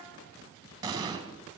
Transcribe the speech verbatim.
(no speech)